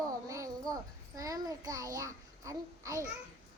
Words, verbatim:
mango, mammakaya, and I